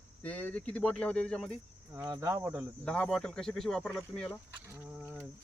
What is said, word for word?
ते जे किती बॉटल्या होत्या त्याच्यामध्ये? दहा बॉटल. दहा बॉटल कशी कशी वापरलात तुम्ही याला?